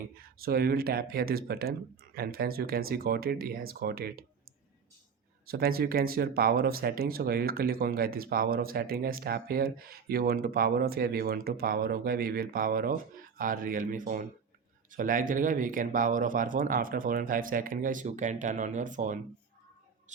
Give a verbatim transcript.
So we will tap here this button, and friends you can see got it. Yes, got it. So friends you can see your power off settings. So we will click on guys this power off setting, guys. Tap here, you want to power off, here we want to power off, guys. We will power off our Realme phone. So like that guys, we can power off our phone. After four and five seconds guys, you can turn on your phone.